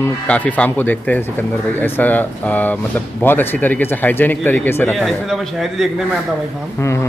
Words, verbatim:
काफ़ी फार्म को देखते हैं सिकंदर भाई, ऐसा आ, मतलब बहुत अच्छी तरीके से हाइजेनिक तरीके से रखा है। इसमें तो शहर ही देखने में आता भाई फार्म।